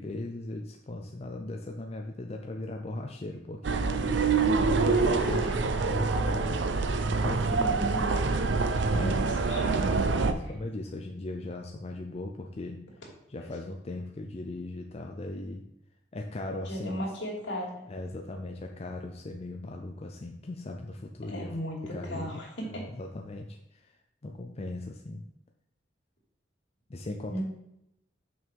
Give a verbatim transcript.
vezes eu disse, pô, se nada der certo na minha vida, dá pra virar borracheiro, porque... Como eu disse, hoje em dia eu já sou mais de boa, porque já faz um tempo que eu dirijo e tal, daí é caro Já deu assim. uma quietada. É, exatamente, é caro ser meio maluco assim. Quem sabe no futuro É eu muito ficar rico. caro. É, exatamente. Não compensa, assim. E sem contar. Hum.